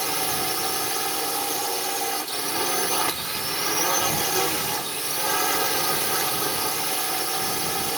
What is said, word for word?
(no speech)